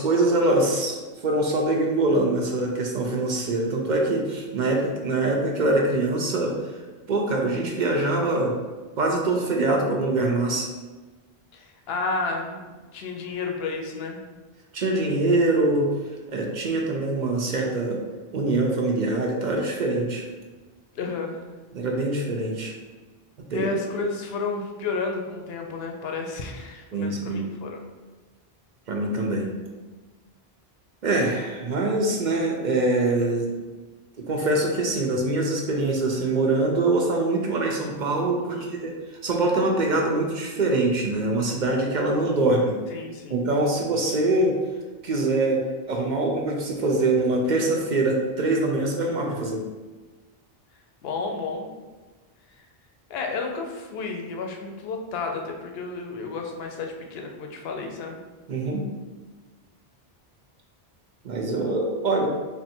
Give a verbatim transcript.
coisas elas foram só degringolando nessa questão financeira. Tanto é que na época, na época que eu era criança, pô, cara, a gente viajava quase todo feriado para algum lugar massa. Ah, tinha dinheiro pra isso, né? Tinha dinheiro, é, tinha também uma certa união familiar e tal, era diferente. Aham. Era bem diferente. E aí Até, as coisas foram piorando com o tempo, né? Parece. Pelo menos pra mim sim, foram. para mim também. É, mas, né, é, eu confesso que, assim, das minhas experiências, assim, morando, eu gostava muito de morar em São Paulo, porque São Paulo tem uma pegada muito diferente, né? É uma cidade que ela não dorme. Sim, sim. Então, se você quiser arrumar alguma coisa pra você fazer numa terça-feira, três da manhã, você vai arrumar pra fazer. Bom, bom. É, eu nunca fui. Eu acho muito lotado, até porque eu, eu gosto mais de cidade pequena, como eu te falei, sabe? Uhum. Mas, eu, olha,